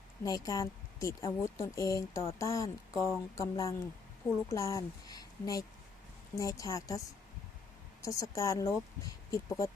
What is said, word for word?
ในการติดอาวุธตนเองต่อต้านกองกำลังผู้ลุกรานในในฉากเทศกาลรบผิดปก